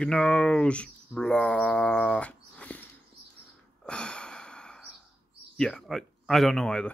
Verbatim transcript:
nose, blah. Yeah, I, I don't know either.